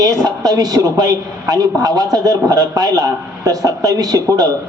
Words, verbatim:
हे सत्तावीसशे रुपये आणि भावाचा जर फरक पाहिला तर सत्तावीसशे कुठं